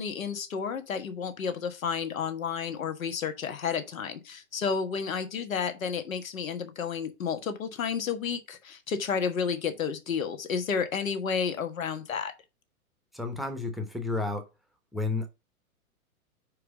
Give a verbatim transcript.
in store that you won't be able to find online or research ahead of time. So when I do that, then it makes me end up going multiple times a week to try to really get those deals. Is there any way around that? Sometimes you can figure out when